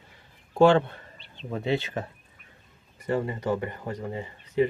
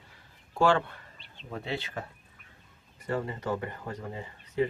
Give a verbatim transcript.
корм, водичка. Все в них добре. Ось вони всі